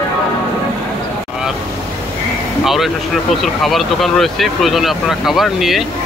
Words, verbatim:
আর আউড়াই স্টেশনে প্রচুর খাবার দোকান রয়েছে, প্রয়োজনে আপনারা খাবার নিয়ে